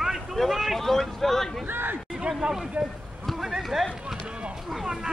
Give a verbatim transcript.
Right, all right. Go in still.